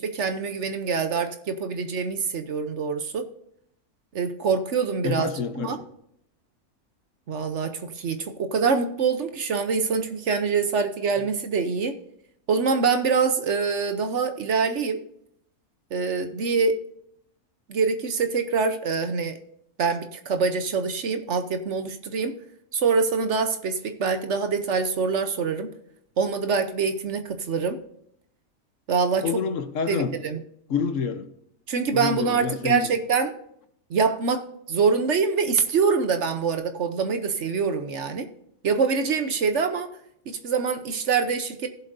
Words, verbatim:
ve kendime güvenim geldi. Artık yapabileceğimi hissediyorum doğrusu. Evet, korkuyordum Yaparsın birazcık yaparsın. ama vallahi çok iyi. Çok o kadar mutlu oldum ki şu anda insanın çünkü kendi cesareti gelmesi de iyi. O zaman ben biraz e, daha ilerleyeyim. E, diye gerekirse tekrar e, hani ben bir kabaca çalışayım, altyapımı oluşturayım. Sonra sana daha spesifik belki daha detaylı sorular sorarım. Olmadı belki bir eğitimine katılırım. Vallahi Olur çok olur her zaman. sevinirim. Gurur duyarım. Çünkü ben Gurur bunu duyarım. Ben artık senin gerçekten yapmak zorundayım ve istiyorum da ben bu arada kodlamayı da seviyorum yani. Yapabileceğim bir şeydi ama hiçbir zaman işlerde şirket